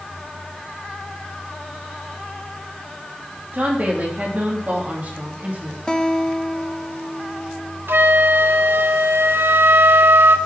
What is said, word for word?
John Bailey had known Paul Armstrong intimately.